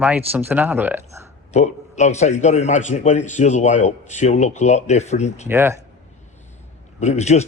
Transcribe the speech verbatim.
made something out of it. But like I say, you've got to imagine it when it's the other way up. She'll look a lot different. Yeah. But it was just